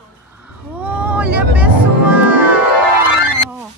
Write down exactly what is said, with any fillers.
Olha, pessoal!